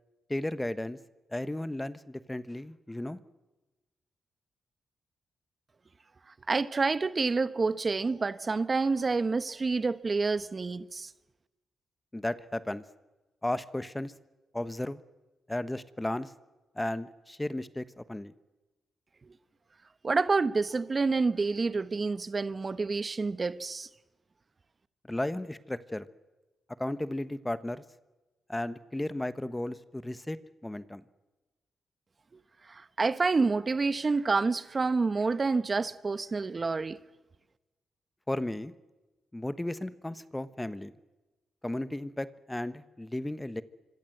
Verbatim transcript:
tailor guidance. Everyone learns differently, you know. I try to tailor coaching, but sometimes I misread a player's needs. That happens. Ask questions, observe, adjust plans, and share mistakes openly. What about discipline in daily routines when motivation dips? Rely on structure, accountability partners, and clear micro goals to reset momentum. I find motivation comes from more than just personal glory. For me, motivation comes from family, community impact, and living a legacy.